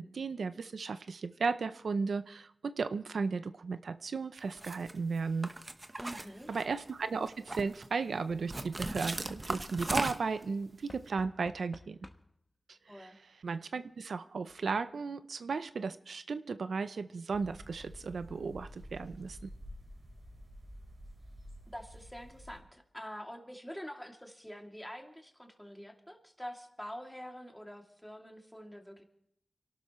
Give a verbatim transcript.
denen der wissenschaftliche Wert der Funde und der Umfang der Dokumentation festgehalten werden. Mhm. Aber erst nach einer offiziellen Freigabe durch die Behörde dürfen die Bauarbeiten wie geplant weitergehen. Cool. Manchmal gibt es auch Auflagen, zum Beispiel, dass bestimmte Bereiche besonders geschützt oder beobachtet werden müssen. Das ist sehr interessant. Äh, und mich würde noch interessieren, wie eigentlich kontrolliert wird, dass Bauherren oder Firmen Funde wirklich